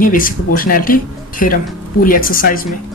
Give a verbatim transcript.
Basic proportionality theorem पूरी exercise में।